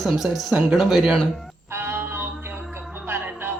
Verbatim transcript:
സംസാരിച്ച് സങ്കടം വരികയാണ്.